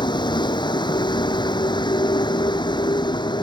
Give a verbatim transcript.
(no speech)